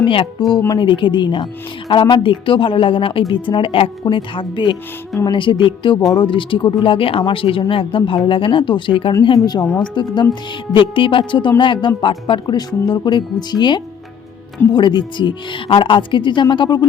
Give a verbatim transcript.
আমি একটু মানে রেখে দিই না, আর আমার দেখতেও ভালো লাগে না ওই বিছানার এক কোণে থাকবে, মানে সে দেখতেও বড় দৃষ্টিকটু লাগে, আমার সেই জন্য একদম ভালো লাগে না। তো সেই কারণে আমি সমস্ত একদম দেখতেই পাচ্ছ তোমরা একদম পাট পাট করে সুন্দর করে গুছিয়ে ভরে দিচ্ছি। আর আজকের যে জামা কাপড়গুলো